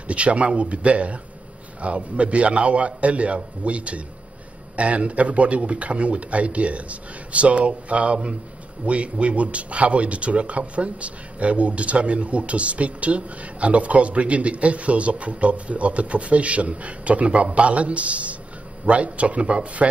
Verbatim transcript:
The chairman will be there, uh, maybe an hour earlier waiting, and everybody will be coming with ideas. So um, we, we would have an editorial conference, uh, we'll determine who to speak to, and of course bring in the ethos of, of, of the profession, talking about balance, right? Talking about fair